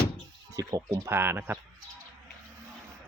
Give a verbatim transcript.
สิบหกกุมภานะครับ